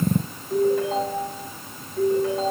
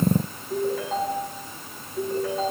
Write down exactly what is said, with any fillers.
(no speech)